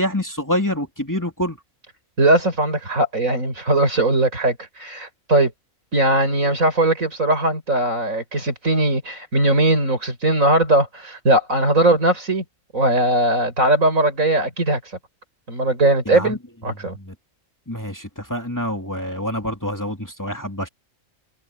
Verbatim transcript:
يعني الصغير والكبير وكله. للاسف عندك حق، يعني مش هقدرش اقول لك حاجه. طيب، يعني أنا مش عارف اقول لك ايه بصراحه. انت كسبتني من يومين وكسبتني النهارده. لا، انا هدرب نفسي وتعالى بقى المره الجايه اكيد هكسبك. المره الجايه يا نتقابل عم وهكسبك. ماشي اتفقنا و... وانا برضو هزود مستواي حبة.